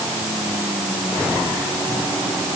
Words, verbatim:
(no speech)